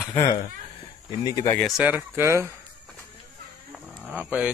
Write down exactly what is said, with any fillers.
Ini kita geser ke apa ya?